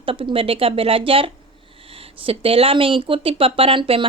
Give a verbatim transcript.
topik Merdeka Belajar. Setelah mengikuti paparan pemahaman